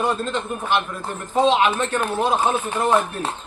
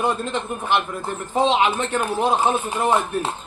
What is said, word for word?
دلوقتي ان انت بتنفخ على الفرنتين، بتفوق على المكنه من ورا خالص وتروق الدنيا.